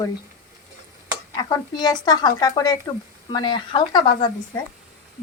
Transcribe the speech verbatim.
করি। এখন পেঁয়াজটা হালকা করে একটু মানে হালকা ভাজা দিছে,